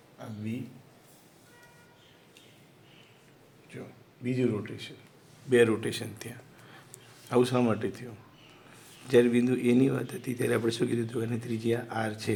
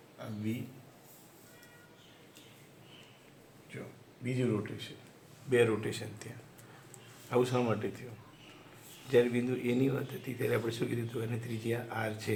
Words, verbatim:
આ બી, જો બીજું રોટેશન, બે રોટેશન થયા. આવું શા માટે થયું? જ્યારે બિંદુ એની વાત હતી ત્યારે આપણે શું કીધું હતું? અને ત્રિજ્યા આર છે.